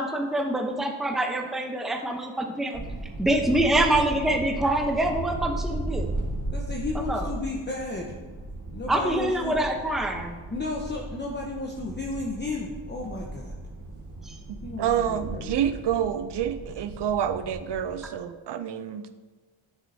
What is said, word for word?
twenty-seven, but bitch, I find out everything that ask my motherfucking parents. Bitch, me and my nigga can't be crying together. What fucking shit is this? That's a he wants to be bad. Nobody I can hear him without crying. No, so nobody wants to healing him. Oh my god. Um, Jake go, Jake go out with that girl. So I mean.